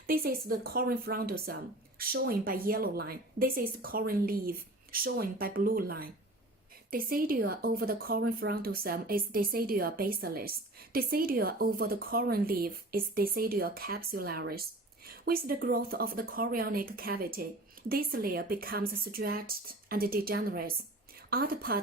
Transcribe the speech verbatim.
This is the corymbifrontal cell, showing by yellow line. This is coryn leaf, showing by blue line. Deciduous over the corymbifrontal cell is Deciduous basalis. Deciduous over the coryn leaf is Deciduous capsularis. With the growth of the chorionic cavity, this layer becomes stretched and degenerates. Other parts